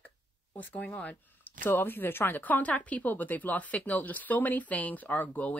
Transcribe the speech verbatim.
what's going on? So obviously they're trying to contact people, but they've lost signal. Just so many things are going